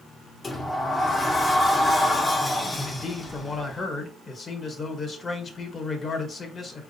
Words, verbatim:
Indeed, from what I heard, it seemed as though this strange people regarded sickness